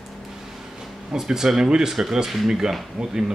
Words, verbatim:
Вот специальный вырез как раз под Меган. Вот именно